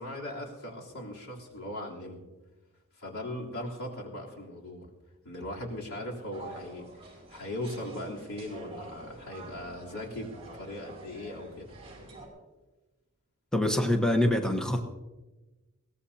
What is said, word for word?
الصناعي ده اذكى اصلا من الشخص اللي هو علمه. فده ال- ده الخطر بقى في الموضوع، ان الواحد مش عارف هو هي... هيوصل بقى لفين، ولا هيبقى ذكي بطريقة قد ايه او كده. طب يا صاحبي بقى نبعد عن الخط